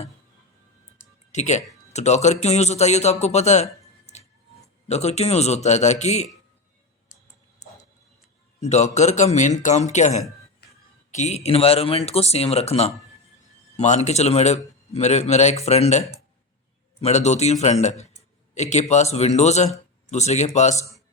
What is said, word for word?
ठीक है। तो डॉकर क्यों यूज़ होता है ये तो आपको पता है। डॉकर क्यों यूज़ होता है, ताकि डॉकर का मेन काम क्या है कि इन्वायरमेंट को सेम रखना। मान के चलो मेरे मेरे मेरा एक फ्रेंड है, मेरा दो तीन फ्रेंड है, एक के पास विंडोज़ है, दूसरे के पास